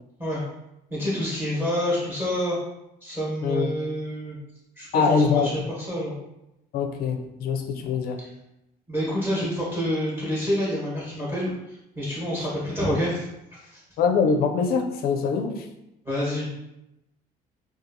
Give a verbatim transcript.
Ouais. Mais tu sais, tout ce qui est vache, tout ça, ça Hmm. me... Je suis pas Ah, forcément attiré élevage. par ça, genre. Ok, je vois ce que tu veux dire. Bah écoute, là, je vais devoir te, te laisser, là, il y a ma mère qui m'appelle. Mais si tu veux, on se rappelle plus tard, ok? Vas-y, avec grand plaisir. Salut, salut. Vas-y.